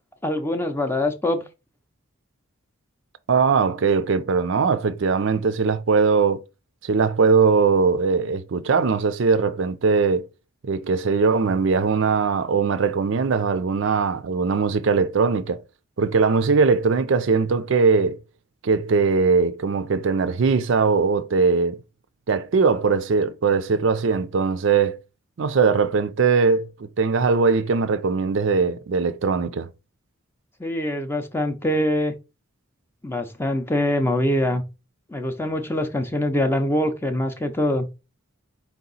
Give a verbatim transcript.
Algunas baladas pop. Ah, ok, ok, pero no, efectivamente sí las puedo, sí las puedo eh, escuchar. No sé si de repente, eh, qué sé yo, me envías una o me recomiendas alguna, alguna música electrónica, porque la música electrónica siento que, que te, como que te energiza o, o te, te activa, por decir, por decirlo así. Entonces, no sé, de repente tengas algo allí que me recomiendes de, de electrónica. Sí, es bastante, bastante movida. Me gustan mucho las canciones de Alan Walker, más que todo.